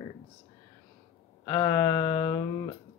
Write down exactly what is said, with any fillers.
Um,